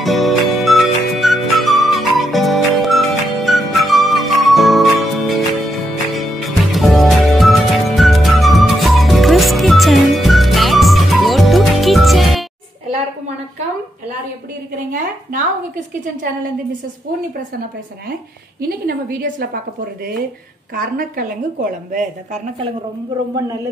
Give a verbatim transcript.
நான் உங்க kiss kitchen சேனல்ல இருந்து மிஸ்ஸஸ் பூர்ணி பிரசன்னா பேசுறேன். இன்னைக்கு நம்ம வீடியோஸ்ல பார்க்க போறது கருணக்கிழங்கு குழம்பு. இந்த கருணக்கிழங்கு ரொம்ப ரொம்ப நல்லது.